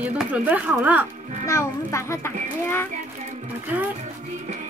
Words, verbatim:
也都准备好了，那我们把它打开呀，打开。